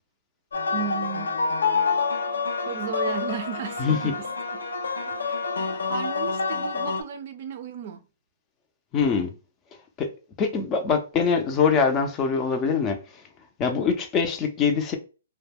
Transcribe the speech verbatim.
Hımm. Çok zor yerlerden söylüyorsun. Harmoni, işte, bu notaların birbirine uyumu. Hımm. Pe peki, ba bak gene zor yerden soruyor olabilirim de, ya bu üç beşlik yedi